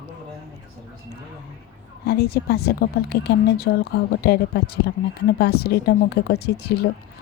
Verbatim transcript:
আর এই যে পাশে গোপালকে কেমনে জল খাওয়াবো টেরে পাচ্ছিলাম না, এখানে বাঁশড়িটা মুখে কচি ছিল।